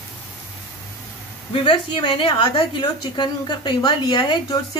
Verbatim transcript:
viewers, ये मैंने आधा किलो चिकन का कीमा लिया है जो